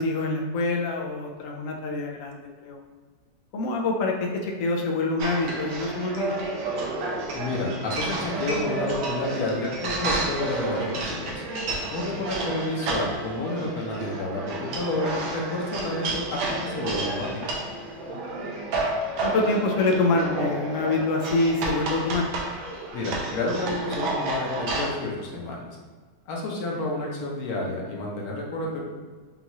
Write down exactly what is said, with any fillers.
digo en la escuela o tras una tarea grande, pero ¿cómo hago para que este chequeo se vuelva un hábito y no se me olvide? Mira, hacer el chequeo como una rutina diaria y posterior a las repeticiones. Un recordatorio visual o una alternativa para computadora refuerza el hábito hasta que se vuelva automático. ¿Cuánto tiempo suele tomar que un hábito así se vuelva automático? Mira, crear un hábito suele tomar entre tres y ocho semanas. Asociarlo a una acción diaria y mantener recuerdo